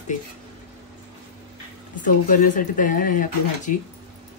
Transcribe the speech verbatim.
सर्व करण्यासाठी तयार आहे आपली भाजी.